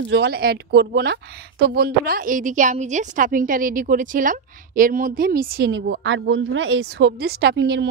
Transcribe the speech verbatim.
জল অ্যাড করব না। তো বন্ধুরা এইদিকে আমি যে স্টাফিংটা রেডি করেছিলাম এর মধ্যে মিশিয়ে নেব। আর বন্ধুরা এই সবজি স্টাফিংয়ের